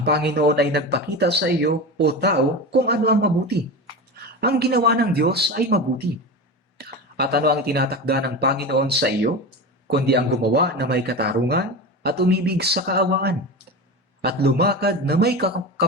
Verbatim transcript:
Panginoon ay nagpakita sa iyo o tao kung ano ang mabuti. Ang ginawa ng Diyos ay mabuti. At ano ang tinatakda ng Panginoon sa iyo, kundi ang gumawa na may katarungan at umibig sa kaawaan, at lumakad na may